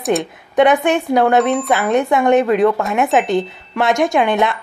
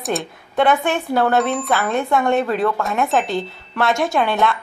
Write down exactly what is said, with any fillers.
असेल तर असेच नवनवीन चांगले चांगले व्हिडिओ पाहण्यासाठी माझ्या चॅनलला